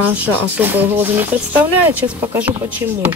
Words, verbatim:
Маша особой угрозы не представляет. Сейчас покажу почему.